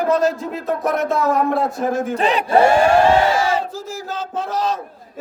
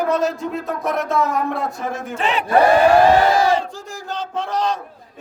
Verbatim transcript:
বলে জীবিত করে দাও, আমরা ছেড়ে দিব। যদি না পারো